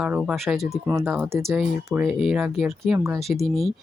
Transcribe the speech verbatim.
কারো বাসায় যদি কোনো দাওয়াতে যাই, এরপরে এর আগে আর কি আমরা সেদিনই